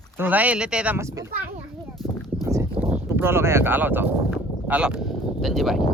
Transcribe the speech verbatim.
તું જાય લેતે તા મસ્ત ઉપરો લો કયા હાલો તો હાલો ધનજીભાઈ